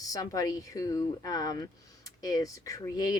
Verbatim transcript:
somebody who um, is creative.